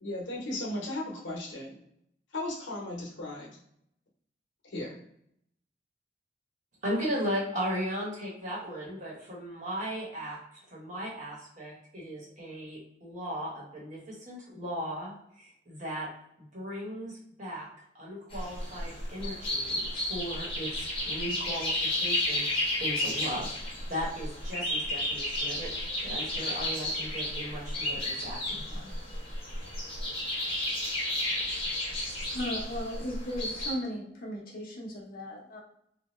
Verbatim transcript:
Yeah, thank you so much. I have a question. How is karma described here? I'm gonna let Ariane take that one, but from my act, from my aspect, it is a law, a beneficent law that brings back unqualified energy for its requalification into love. That is Jesse's definition of it, but I'm sure Ariane can give you much more exacting on. Oh, well, there's so many permutations of that.